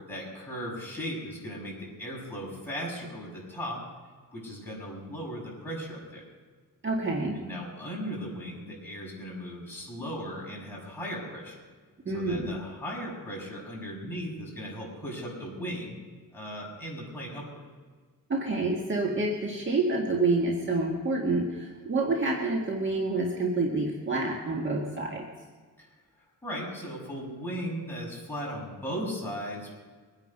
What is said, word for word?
That curved shape is going to make the airflow faster over the top, which is going to lower the pressure up there. Okay. And now under the wing, the air is going to move slower and have higher pressure. So that the Mm. higher pressure underneath is going to help push up the wing uh, and the plane upward. Okay, so if the shape of the wing is so important, what would happen if the wing was completely flat on both sides? Right. So if a wing that is flat on both sides